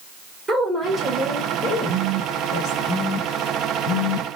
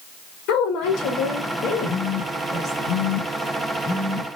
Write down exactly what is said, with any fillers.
How am I to learn to read?